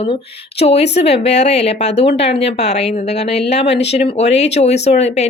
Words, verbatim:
Choice വെവ്വേറെയല്ലേ, അപ്പം അതുകൊണ്ടാണ് ഞാൻ പറയുന്നത്. കാരണം എല്ലാ മനുഷ്യരും ഒരേ ചോയ്സോടെ ഇപ്പം